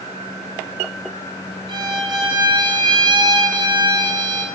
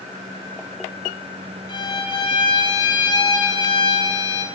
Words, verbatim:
(no speech)